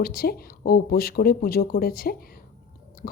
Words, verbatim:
করছে ও উপোস করে পুজো করেছে।